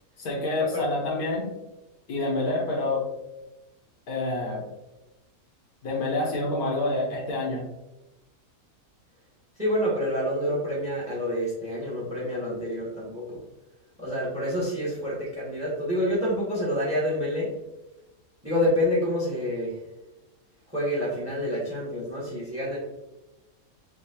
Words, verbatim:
Sé que Salah también y Dembélé, pero eh, Dembélé ha sido como algo de este año. Sí, bueno, pero el Balón de Oro premia a lo de este año, no premia a lo anterior tampoco. O sea, por eso sí es fuerte candidato. Digo, yo tampoco se lo daría a Dembélé. Digo, depende cómo se juegue la final de la Champions, ¿no? Si, si gana